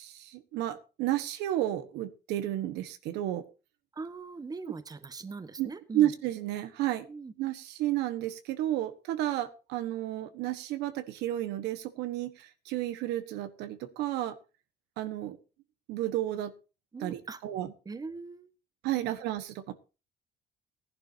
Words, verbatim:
しま、梨を売ってるんですけど。ああ、麺はじゃあ梨なんですね。うん。梨ですね、はい。うん。梨なんですけど、ただ、あの、梨畑広いので、そこにキウイフルーツだったりとか、あの、ぶどうだっうん、たりとかあ、へえ。はい、ラ・フランスとかも